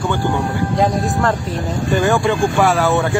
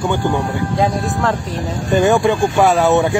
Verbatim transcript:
¿Cómo es tu nombre? Yaneris Martínez. Te veo preocupada ahora. ¿Qué